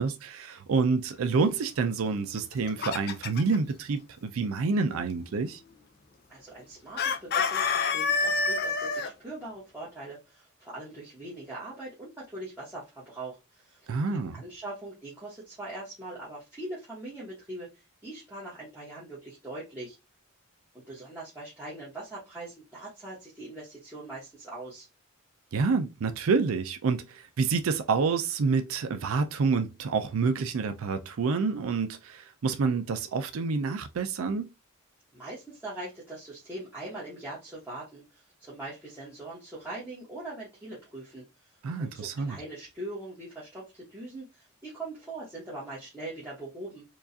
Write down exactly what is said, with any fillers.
ist. Und lohnt sich denn so 'n System für einen Familienbetrieb wie meinen eigentlich? Also ein smartes Bewässerungssystem, das bringt auch wirklich spürbare Vorteile, vor allem durch weniger Arbeit und natürlich Wasserverbrauch. Die Ah, Anschaffung, die kostet zwar erstmal, aber viele Familienbetriebe, die sparen nach ein paar Jahren wirklich deutlich. Und besonders bei steigenden Wasserpreisen, da zahlt sich die Investition meistens aus. ja, natürlich. Und wie sieht es aus mit Wartung und auch möglichen Reparaturen? Und muss man das oft irgendwie nachbessern? Meistens da reicht es, das System einmal im Jahr zu warten, zum Beispiel Sensoren zu reinigen oder Ventile prüfen. Ah, Und so interessant. kleine Störungen wie verstopfte Düsen, die kommen vor, sind aber meist schnell wieder behoben.